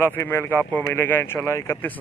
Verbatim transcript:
female का आपको मिलेगा इंशाल्लाह इकतीस